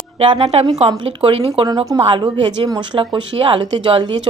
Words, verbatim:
রান্নাটা আমি কমপ্লিট করিনি, কোনো রকম আলু ভেজে মশলা কষিয়ে আলুতে জল দিয়ে